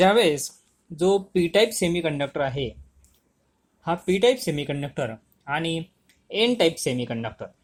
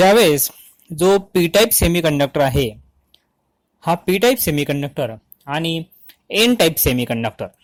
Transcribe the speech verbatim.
त्यावेळेस जो P type semiconductor आहे, हा पी टाईप सेमीकंडक्टर आणि एन टाईप सेमीकंडक्टर